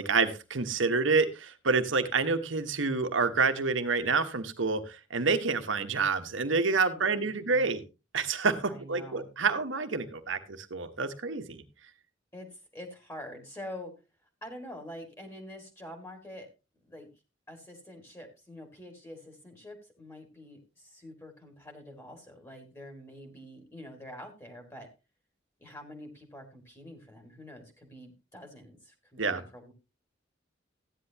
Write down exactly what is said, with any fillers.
I've considered it, but it's like, I know kids who are graduating right now from school, and they can't find jobs, and they got a brand new degree. So, I like, what know. how am I gonna go back to school? That's crazy. It's it's hard. So, I don't know, like and in this job market, like, assistantships, you know, PhD assistantships might be super competitive also. Like, there may be you know, they're out there, but how many people are competing for them? Who knows? It could be dozens competing Yeah. for